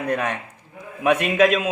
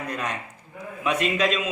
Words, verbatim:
देना है। मशीन का जो